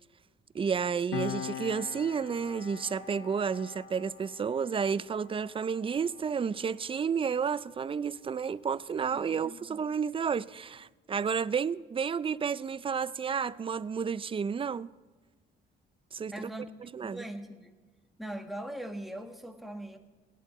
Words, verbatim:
E aí a gente é criancinha, né? A gente se apegou, a gente se apega às pessoas. Aí ele falou que eu era flamenguista, eu não tinha time. Aí eu, ah, sou flamenguista também, ponto final. E eu sou flamenguista hoje. Agora vem, vem alguém perto de mim e falar assim, ah, muda muda de time. Não, sou É extremamente nome apaixonada. doente, né? Não, igual eu, e eu sou Flamengo.